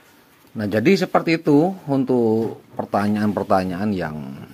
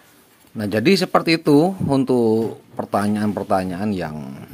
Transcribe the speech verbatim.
Nah, jadi seperti itu untuk pertanyaan-pertanyaan yang